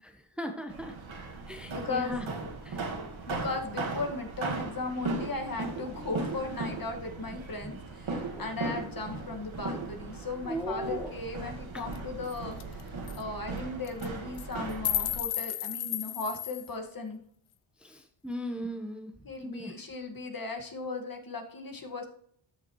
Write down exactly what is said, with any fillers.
because Yeah. because before midterm exam only I had to go for night out with my friends and I had jumped from the balcony. So my father Oh. came and he come to the uh, I think there will be some uh, hotel I mean hostel person. Mm-hmm. He'll be Yeah. She'll be there. She was like luckily she was